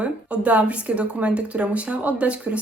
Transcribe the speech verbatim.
Oddałam wszystkie dokumenty, które musiałam oddać, które